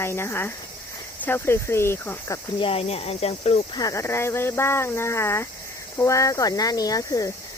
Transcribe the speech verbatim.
นะคะเช่าฟรีๆของกับคุณยายเนี่ยอันจังปลูกผักอะไรไว้บ้างนะคะเพราะว่าก่อนหน้านี้ก็คือ